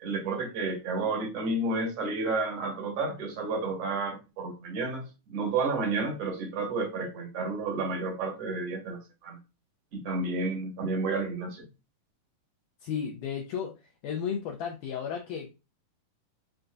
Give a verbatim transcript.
El deporte que, que hago ahorita mismo es salir a, a trotar. Yo salgo a trotar por las mañanas, no todas las mañanas, pero sí trato de frecuentarlo la mayor parte de días de la semana. Y también, también voy al gimnasio. Sí, de hecho es muy importante y ahora que